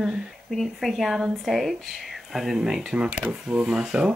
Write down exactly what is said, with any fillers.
We didn't freak out on stage. I didn't make too much of a fool of myself.